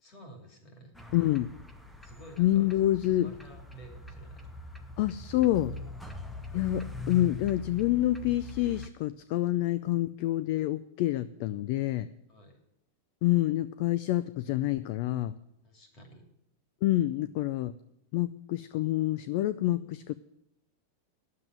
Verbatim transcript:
そうなんですね。うん。すごいなんか、意 Windows、外な例かもしれない。あ、そう。いや、うん、だから自分の ピーシー しか使わない環境で OK だったので、はい。うん、なんか会社とかじゃないから、確かに。うん、だから Mac しかもうしばらく Mac しか